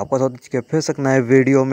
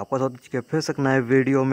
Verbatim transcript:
आपका साथ कैसे सकना है वीडियो में